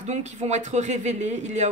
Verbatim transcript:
donc qui vont être révélés. Il y a